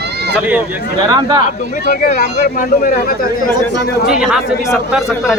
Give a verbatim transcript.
चलिए जयराम दा, आप डुमरी छोड़ के रामगढ़ मांडू में रहना चाहते हैं जी? यहाँ से भी सत्तर सत्तर